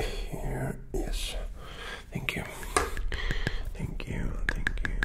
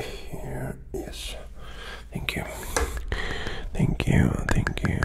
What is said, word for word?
here. Yes. Thank you. Thank you. Thank you.